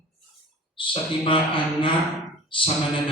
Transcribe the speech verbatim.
sa timaan nga sa mananap.